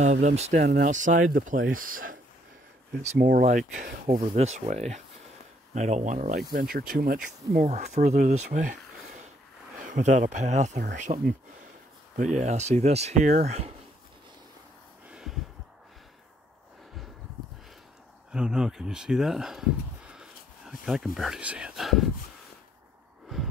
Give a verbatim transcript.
of them standing outside the place. It's more like over this way. I don't want to like venture too much more further this way without a path or something. But yeah, see this here? I don't know, can you see that? I can barely see it.